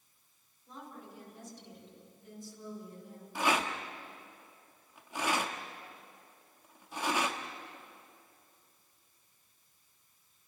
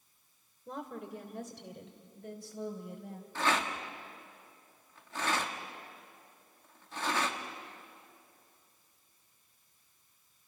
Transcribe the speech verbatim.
Lawford again hesitated, then slowly advanced.